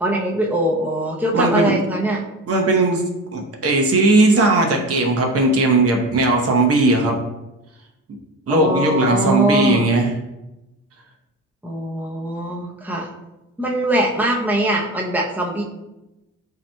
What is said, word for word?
อ๋อใน เอช บี โอ อ๋อเกี่ยวกับอะมันเป็นไรคะเนี่ยมันเป็นเออซีรีส์ที่สร้างมาจากเกมครับเป็นเกมแบบแนวซอมบี้อะครับโลอ๋กยุคหลังซออมบี้อย่างเงี้ยอ๋อค่ะมันแหวะมากไหมอ่ะมันแบบซอมบี้